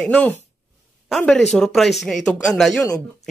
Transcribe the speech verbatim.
No, ang very surprise nga itugan layon og